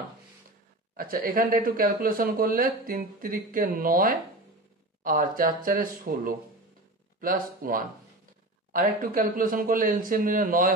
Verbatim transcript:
আচ্ছা এখানটা একটু ক্যালকুলেশন করলে তিন তিরিকে নয় আর চার চারে ষোলো প্লাস ওয়ান, আর একটু ক্যালকুলেশন করলে এলসিএম নিলে নয়